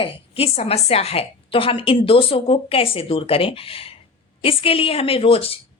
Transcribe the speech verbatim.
की समस्या है तो हम इन दोषों को कैसे दूर करें। इसके लिए हमें रोज